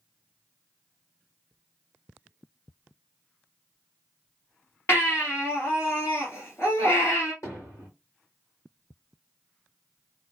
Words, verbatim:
(no speech)